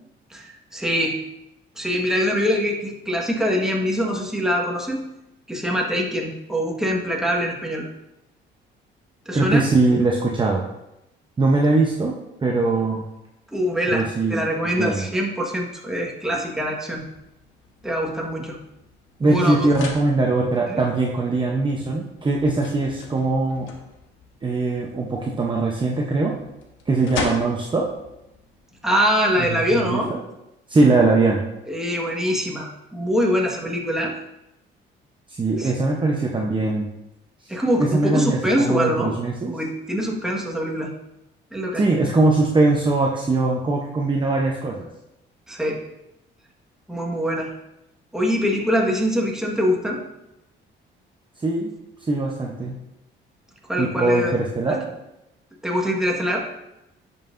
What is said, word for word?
Sí, sí, mira, hay una película que, que es clásica de Liam Neeson, no sé si la conocen, que se llama Taken o Búsqueda Implacable en español. ¿Te Creo que suena? sí la he escuchado. No me la he visto, pero, Uh, pero vela, te la sí, recomiendo al buena. cien por ciento, es clásica de acción, te va a gustar mucho. De hecho, Bueno, yo te iba a recomendar otra también con Liam Neeson, que esa sí es como eh, un poquito más reciente, creo, que se llama Non-Stop. ah, la No del sé si la avión, has visto. ¿no? Sí, la del avión. Eh, buenísima, muy buena esa película. Sí, esa me pareció también. Es como que Esa un me poco la vi hace suspenso como igual, dos ¿no? Como que meses. tiene suspenso esa película. Es Sí, loca. es como suspenso, acción, como que combina varias cosas. Sí, muy muy buena. Oye, ¿y películas de ciencia ficción te gustan? Sí, sí, bastante. ¿Cuál, cuál Tipo es? Interestelar. ¿Te gusta Interestelar?